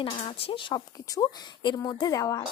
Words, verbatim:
না আছে সব কিছু এর মধ্যে দেওয়া আছে।